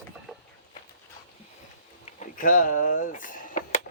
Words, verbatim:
Because